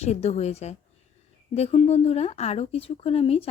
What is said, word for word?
সেদ্ধ হয়ে যায়। দেখুন বন্ধুরা, আরও কিছুক্ষণ আমি